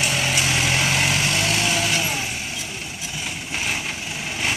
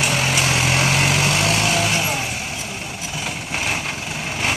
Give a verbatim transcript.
(no speech)